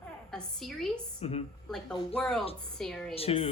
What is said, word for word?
A series? Mm-hmm. Like the World Series. Two.